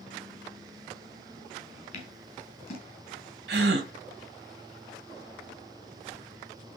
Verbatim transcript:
(no speech)